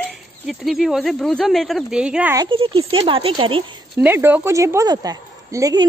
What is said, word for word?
जितनी भी हो जाए। ब्रूजो मेरी तरफ देख रहा है कि ये किससे बातें करे। मेरे डॉग को ये बहुत होता है, लेकिन